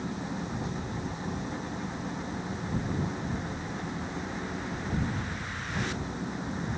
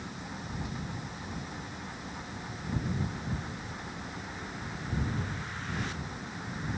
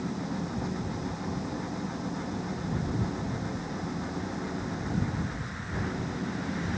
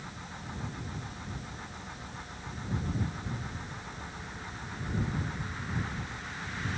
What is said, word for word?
(no speech)